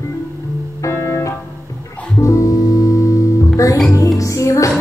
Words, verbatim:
I need to see